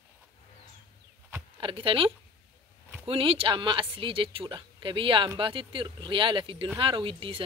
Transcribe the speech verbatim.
argitanii kuni caammaa aslii jechuudha ka biyya ambaatitti riyaala fi dinhaara widdiisa